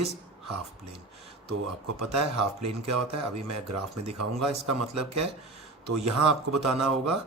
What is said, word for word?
Is half plane. तो आपको पता है हाफ प्लेन क्या होता है, अभी मैं ग्राफ में दिखाऊंगा इसका मतलब क्या है। तो यहाँ आपको बताना होगा